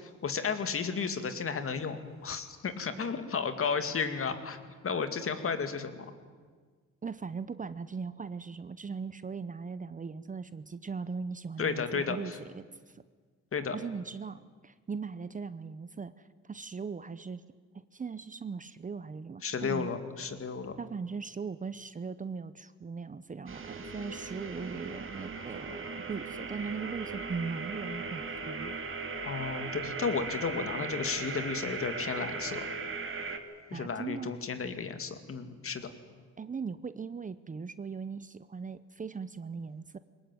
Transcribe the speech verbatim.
我是 iPhone 十一是绿色的，现在还能用，好高兴啊！那我之前坏的是什么？那反正不管它之前坏的是什么，至少你手里拿着两个颜色的手机，至少都是你喜欢的对的，颜色，对的，一个绿色，一个紫色。对的。而且你知道，你买的这两个颜色，它十五还是哎，现在是上了十六还是什么？十六了，十六了。它反正十五跟十六都没有出那样非常好看，虽然十五也有那个绿色，但它那个绿色很难闻，很粗。哦，对，但我觉得我拿的这个十一的绿色有点偏蓝色，就是蓝绿中间的一个颜色。嗯，是的。哎，那你会因为比如说有你喜欢的非常喜欢的颜色，